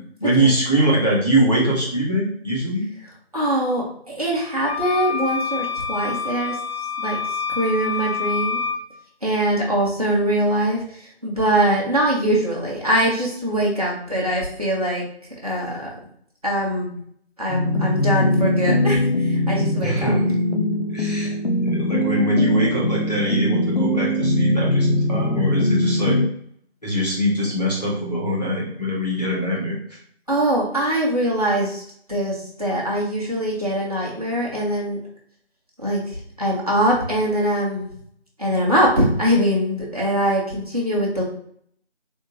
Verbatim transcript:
When you scream like that, do you wake up screaming usually? Oh, it happened once or twice that I was like screaming in my dream and also in real life, but not usually. I just wake up and I feel like uh um I'm I'm done for good. I just wake up. Yeah, like when when you wake up like that, are you able to go back to sleep after some time, or is it just like is your sleep just messed up for the whole night whenever you get a nightmare? Oh, I realized this that I usually get a nightmare and then like I'm up and then I'm and then I'm up. I mean, and I continue with the